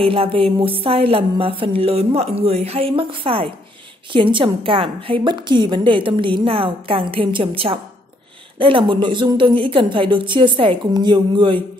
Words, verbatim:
là về một sai lầm mà phần lớn mọi người hay mắc phải, khiến trầm cảm hay bất kỳ vấn đề tâm lý nào càng thêm trầm trọng. Đây là một nội dung tôi nghĩ cần phải được chia sẻ cùng nhiều người,